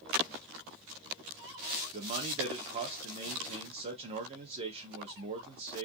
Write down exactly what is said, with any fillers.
The money that it cost to maintain such an organization was more than saved.